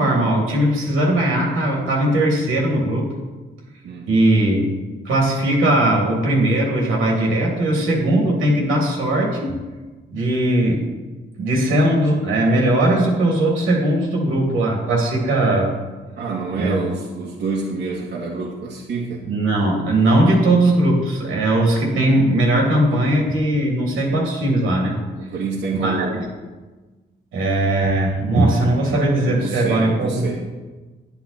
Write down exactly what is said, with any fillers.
forma, ó, o time precisando ganhar, tá, tava em terceiro no grupo Hum. e classifica o primeiro, já vai direto, e o segundo tem que dar sorte de, de ser um dos é, melhores do que os outros segundos do grupo lá. Classifica. Ah, não é é, os, os dois primeiros de cada grupo classifica? não, não de todos os grupos, é os que têm melhor campanha de não sei quantos times lá, né? O Corinthians tem qual grupo? Mas, é, nossa, eu não vou saber dizer pra Não você agora. sei, não sei.